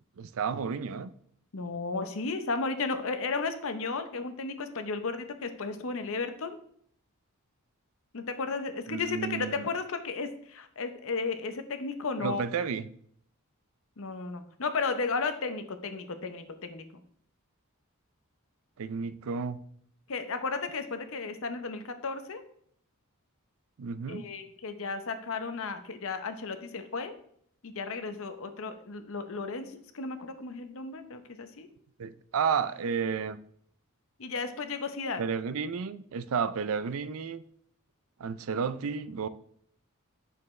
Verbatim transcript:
Estaba Mourinho, ¿eh? No, sí, estaba Mourinho, no, e- era un español, que es un técnico español gordito que después estuvo en el Everton. ¿No te acuerdas? de- Es que yo siento que no te Mm, acuerdas porque es, es- eh, ese técnico no, Lopetegui. no, no, no. No, pero de hablo de técnico, técnico, técnico, técnico. Técnico. Que acuérdate que después de que está en el dos mil catorce, Ujú. eh, que ya sacaron a, que ya Ancelotti se fue y ya regresó otro, Lo- Lorenzo, es que no me acuerdo cómo es el nombre, creo que es así. Eh, Ah, eh, Y ya después llegó Zidane. Pellegrini. Estaba Pellegrini, Ancelotti. Go-